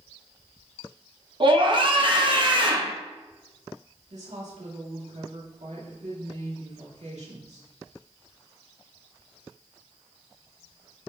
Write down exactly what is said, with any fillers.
This hospital will cover quite a good many defalcations.